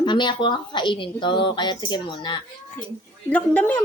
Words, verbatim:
Mamaya ako kakainin to, kaya sige muna. Lakdami